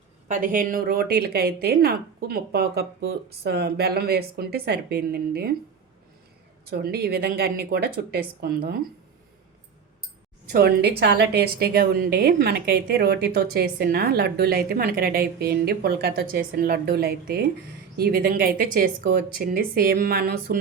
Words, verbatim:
పదిహేను రోటీలకైతే నాకు ముప్పావు కప్పు బెల్లం వేసుకుంటే సరిపోయిందండి. చూడండి ఈ విధంగా అన్నీ కూడా చుట్టేసుకుందాం. చూడండి చాలా టేస్టీగా ఉండి మనకైతే రోటీతో చేసిన లడ్డూలు అయితే మనకి రెడీ అయిపోయింది. పుల్కాతో చేసిన లడ్డూలు అయితే ఈ విధంగా అయితే చేసుకోవచ్చండి. సేమ్ మనం